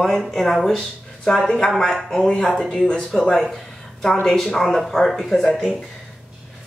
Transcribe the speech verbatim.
And I wish, so I think I might only have to do is put like foundation on the part, because I think